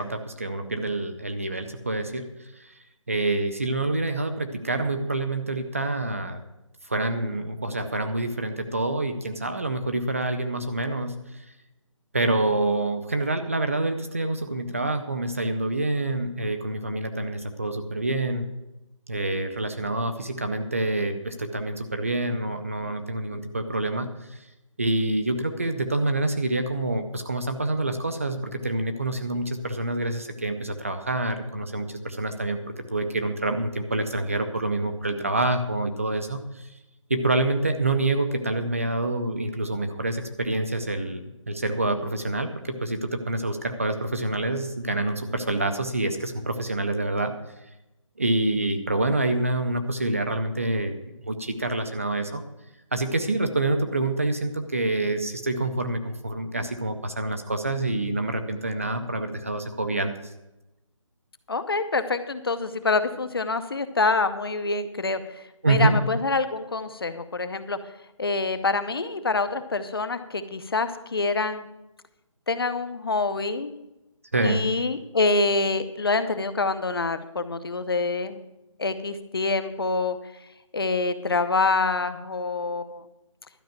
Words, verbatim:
pues que uno pierde el, el nivel, se puede decir. Eh, si no lo hubiera dejado de practicar, muy probablemente ahorita fueran, o sea, fuera muy diferente todo y quién sabe, a lo mejor y fuera alguien más o menos. Pero en general, la verdad, ahorita estoy a gusto con mi trabajo, me está yendo bien, eh, con mi familia también está todo súper bien. Eh, relacionado físicamente estoy también súper bien, no, no, no tengo ningún tipo de problema. Y yo creo que de todas maneras seguiría como, pues como están pasando las cosas, porque terminé conociendo muchas personas gracias a que empecé a trabajar, conocí a muchas personas también porque tuve que ir un, tra- un tiempo al extranjero por lo mismo, por el trabajo y todo eso. Y probablemente no niego que tal vez me haya dado incluso mejores experiencias el, el ser jugador profesional, porque pues si tú te pones a buscar jugadores profesionales, ganan un super sueldazo si es que son profesionales de verdad. Y, pero bueno, hay una, una posibilidad realmente muy chica relacionada a eso. Así que sí, respondiendo a tu pregunta, yo siento que sí estoy conforme, conforme casi como pasaron las cosas y no me arrepiento de nada por haber dejado ese hobby antes. Ok, perfecto. Entonces, si para ti funciona así, está muy bien, creo. Mira, ¿me puedes Ujú. dar algún consejo? Por ejemplo, eh, para mí y para otras personas que quizás quieran, tengan un hobby Sí, y eh, lo hayan tenido que abandonar por motivos de X tiempo, eh, trabajo,